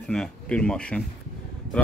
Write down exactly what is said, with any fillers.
bir maşın.